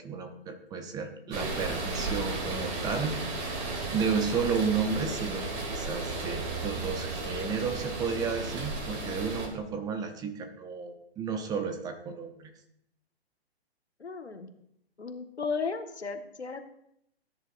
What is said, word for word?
que una mujer puede ser la perdición como tal. No es solo un hombre, sino quizás de los dos géneros se podría decir, porque de una u otra forma la chica no, no solo está con hombres. Mm, mm, podría ser, ¿cierto?